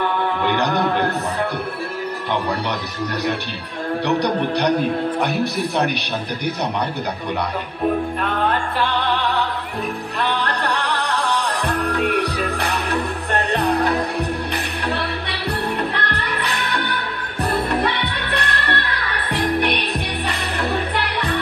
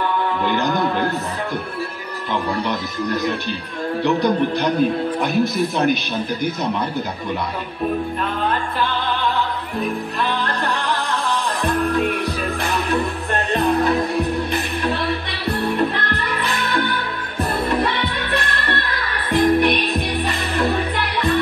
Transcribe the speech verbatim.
वैरानं वैर वाढतं. हा वणवा दिसवण्यासाठी गौतम बुद्धांनी अहिंसेचा आणि शांततेचा मार्ग दाखवला आहे.